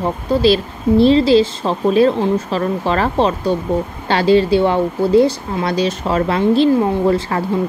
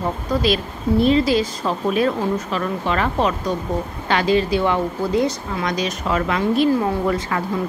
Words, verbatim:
ভক্তদের নির্দেশ সকলের অনুসরণ করা কর্তব্য। তাদের দেওয়া উপদেশ আমাদের সর্বাঙ্গীন মঙ্গল সাধন